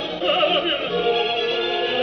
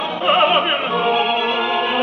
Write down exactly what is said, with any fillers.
(no speech)